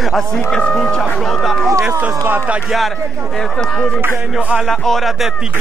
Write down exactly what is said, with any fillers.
Así que escucha, brota, esto es batallar, esto es puro ingenio a la hora de ti.